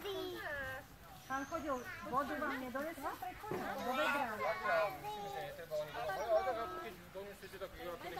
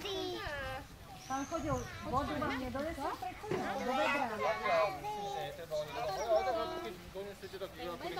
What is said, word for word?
Pán chodil, vodu vám nedonesol pre koňov? Do vedra. Ja myslím, že netreba oni doma. Ale keď už donesiete, tak ako nech